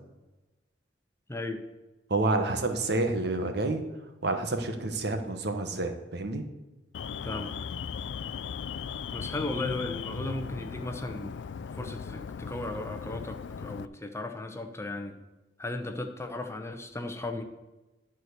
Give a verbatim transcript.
ايوه. فهو على حسب السائح اللي بيبقى جاي، وعلى حسب شركة السياحة بتنظمها ازاي، فاهمني؟ فاهم. بس حلو والله، الموضوع ده ممكن يديك مثلا فرصة إنك تقوي علاقاتك أو تتعرف على ناس أكتر يعني. هل أنت ابتديت تتعرف على ناس تعمل صحابي؟